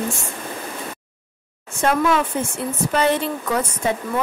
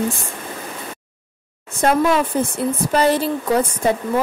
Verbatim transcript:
Some of his inspiring quotes that